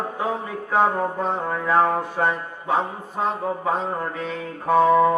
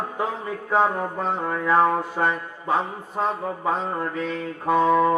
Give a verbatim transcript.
তুমি করবার আশায় বাঞ্ছা গো বাড়ি ঘর